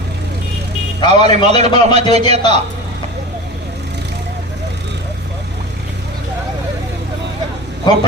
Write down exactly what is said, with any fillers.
రావాలి మొదటి బహుమతి విజేత.